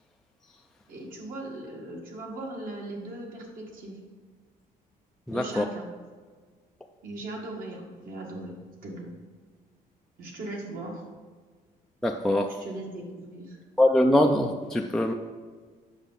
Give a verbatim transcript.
Et tu vois, le- tu vas voir le- les deux perspectives de D'accord. chacun. Et j'ai adoré, hein, j'ai adoré. C'était bien. Je te laisse voir. Je te D'accord. laisse découvrir. Quoi, le nom, tu peux